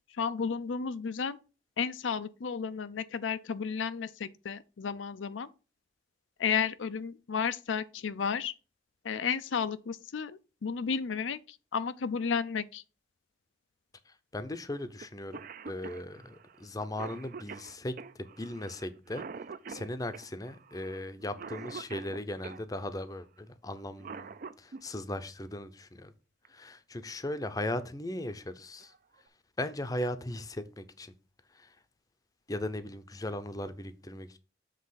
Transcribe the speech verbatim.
Şu an bulunduğumuz düzen en sağlıklı olanı, ne kadar kabullenmesek de zaman zaman, eğer ölüm varsa ki var, e, en sağlıklısı bunu bilmemek ama kabullenmek. Ben de şöyle düşünüyorum. Ee, zamanını bilsek de bilmesek de senin aksine e, yaptığımız şeyleri genelde daha da böyle anlamsızlaştırdığını düşünüyorum. Çünkü şöyle hayatı niye yaşarız? Bence hayatı hissetmek için ya da ne bileyim güzel anılar biriktirmek için.